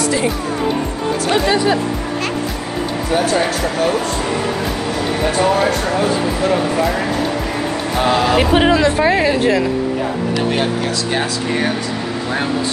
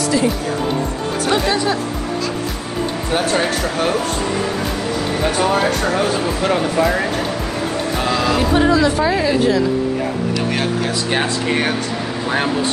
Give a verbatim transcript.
Stink. What's Look, there's it. So that's our extra hose. That's all our extra hose that we put on the fire engine. Uh, they put it on the fire engine. Yeah, and then we have gas, gas cans, flammable